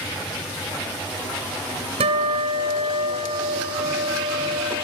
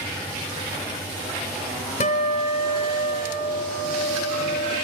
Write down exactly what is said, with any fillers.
(no speech)